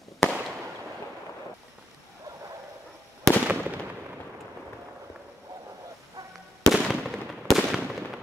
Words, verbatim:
(no speech)